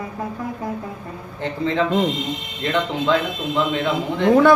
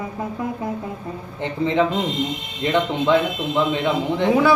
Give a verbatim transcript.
ਇੱਕ ਮੇਰਾ ਜਿਹੜਾ ਤੁੰਬਾ ਹੈ ਨਾ, ਤੁੰਬਾ ਮੇਰਾ ਮੂੰਹ ਦੇ